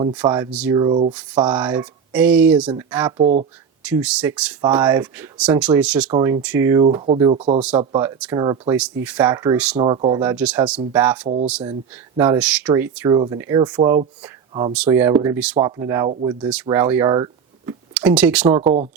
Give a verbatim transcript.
one five zero five A is an apple, two six five. Essentially, it's just going to, we'll do a close-up, but it's going to replace the factory snorkel that just has some baffles and not as straight through of an airflow. Um, so yeah, we're going to be swapping it out with this Ralliart intake snorkel.